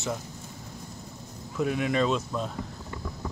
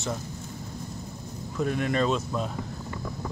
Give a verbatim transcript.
So put it in there with my